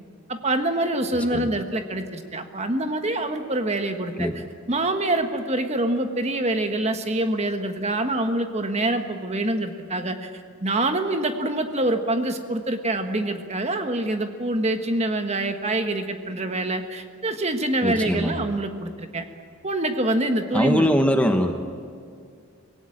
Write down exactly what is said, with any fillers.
அப்ப அந்த மாரி ஒரு சுதந்திரம் அந்த இடத்துல கிடைச்சிருச்சு. அப்ப அந்த மாதிரி அவருக்கு ஒரு வேலைய குடுத்தேன். மாமியார பொறுத்தவரைக்கும் ரொம்ப பெரிய வேலைகள்லாம் செய்ய முடியாதுங்கிறதுக்காக, ஆனா அவங்களுக்கு ஒரு நேரப்போக்கு வேணுங்கிறதுக்காக, நானும் இந்த குடும்பத்துல ஒரு பங்கு ஸ் குடுத்துருக்கேன் அப்படிங்கிறதுக்காக, அவங்களுக்கு இந்த பூண்டு, சின்ன வெங்காயம், காய்கறி கட் பண்ற வேலை, இந்த சின்ன சின்ன நிச்சயமா. வேலைகள்லாம் அவங்களுக்கு குடுத்துருக்கேன். பொண்ணுக்கு வந்து இந்த துணி அவங்களும் உணரணும்.